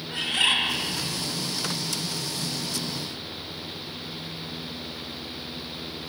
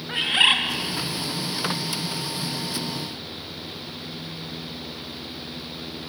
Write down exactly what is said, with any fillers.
(no speech)